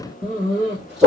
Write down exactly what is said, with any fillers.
(no speech)